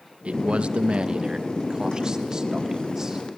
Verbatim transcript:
It was the man-eater, cautiously stalking us.